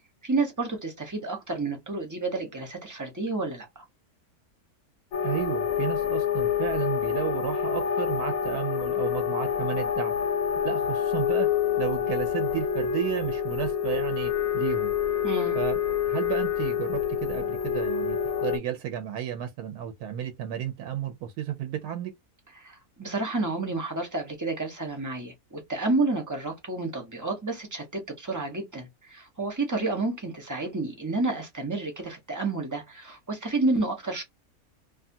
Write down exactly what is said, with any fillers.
في ناس برضه بتستفيد أكتر من الطرق دي بدل الجلسات الفردية والّا لأ؟ أيوه، في ناس أصلًا فعلًا بيلاقوا راحة أكتر مع التأمُّل أو مجموعات كمان الدعم، لأ خصوصًا بقى لو الجلسات دي الفردية مش مناسبة يعني ليهم، إمم. فهل بقى أنتِ جرّبتِ كده قبل كده يعني تحضري جلسة جماعية مثلًا أو تعملي تمارين تأمُّل بسيطة في البيت عندِك؟ بصراحة أنا عمري ما حضرت قبل كده جلسة جماعية، والتأمل أنا جربته من تطبيقات بس اتشتت بسرعة جدًا. هو في طريقة ممكن تساعدني إن أنا أستمر كده في التأمل ده واستفيد منه أكتر؟